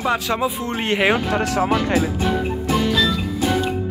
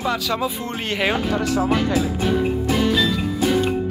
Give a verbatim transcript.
Bare et sommerfugle i haven, der er det sommerkrille.